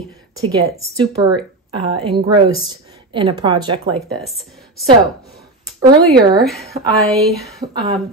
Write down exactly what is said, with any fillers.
to get super uh, engrossed in a project like this. So earlier, I um,